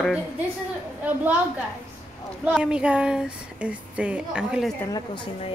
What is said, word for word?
This is a vlog, guys. Vlog. Hey, amigas, este, Ángela está en la cocina.